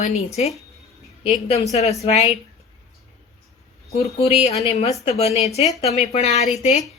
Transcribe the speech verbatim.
બની છે એકદમ સરસ વ્હાઈટ કુરકુરી અને મસ્ત બને છે. તમે પણ આ રીતે